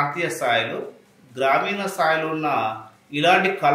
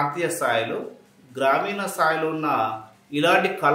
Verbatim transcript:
జాతీయ స్థాయిలో, గ్రామీణ స్థాయిలో ఉన్న ఇలాంటి